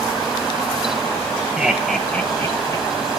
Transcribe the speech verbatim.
(no speech)